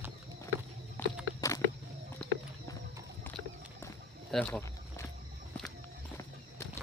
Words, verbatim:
দেখো